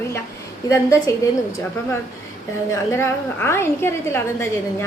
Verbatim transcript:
ഇല്ല ഇതെന്താ ചെയ്തതെന്ന് ചോദിച്ചു. അപ്പം അന്നേരം ആ എനിക്കറിയത്തില്ല അതെന്താ ചെയ്തത്.